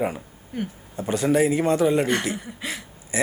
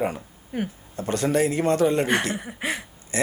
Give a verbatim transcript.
ആണ്. പ്രസിഡൻ്റായി എനിക്ക് മാത്രമല്ല ഡ്യൂട്ടി.